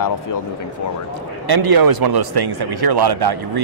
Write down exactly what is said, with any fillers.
battlefield moving forward. M D O is one of those things that we hear a lot about. You read